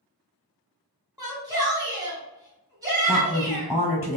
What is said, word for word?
I'll kill you! Get out of here! That would be honor to the